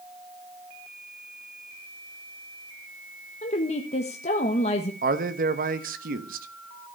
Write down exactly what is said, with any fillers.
Underneath this stone lies a... Are they thereby excused?